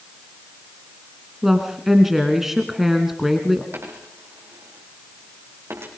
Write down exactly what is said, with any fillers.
Fluff and Jerry shook hands gravely.